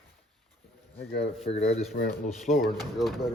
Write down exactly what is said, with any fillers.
I got it figured out. I just ran it a little slower and it goes better.